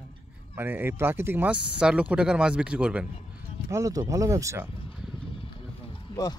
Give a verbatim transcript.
মানে এই প্রাকৃতিক মাছ চার লক্ষ টাকার মাছ বিক্রি করবেন, ভালো তো, ভালো ব্যবসা। বাহ,